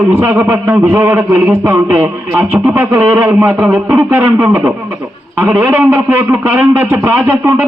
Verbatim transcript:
విశాఖపట్నం విజయవాడకు వెలిగిస్తూ ఉంటే ఆ చుట్టుపక్కల ఏరియాలకు మాత్రం ఎప్పుడు కరెంట్ ఉండదు. అక్కడ ఏడు వందల కోట్లు కరెంట్ వచ్చే ప్రాజెక్ట్ ఉంటుంది.